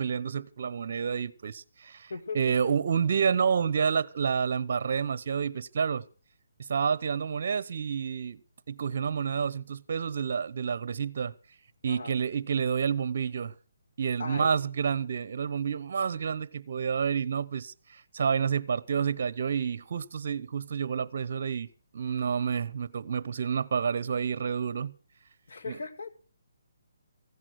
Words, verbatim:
peleándose por la moneda y pues eh, un, un día no, un día la, la, la embarré demasiado y pues claro, estaba tirando monedas y, y cogí una moneda de doscientos pesos de la, de la gruesita y que, Ajá. le, y que le doy al bombillo y el Ay, más grande, era el bombillo más grande que podía haber y no, pues esa vaina se partió, se cayó y justo, se, justo llegó la profesora y no, me, me, to- me pusieron a pagar eso ahí re duro.